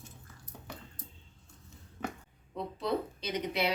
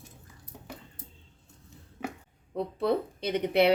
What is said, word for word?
உப்பு இதுக்கு தேவை